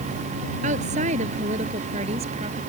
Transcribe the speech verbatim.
Outside of political parties' profit